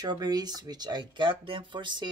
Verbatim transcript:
strawberries, which I got them for sale.